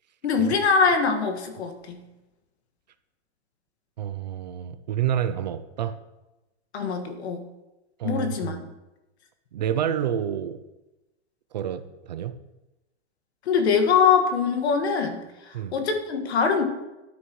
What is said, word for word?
근데 음, 우리나라에는 아마 없을 것 같아. 어, 우리나라엔 아마 없다. 아마도, 어. 어, 그럼 모르지만. 네 발로 걸어 다녀? 근데 내가 본 거는 음. 어쨌든 발은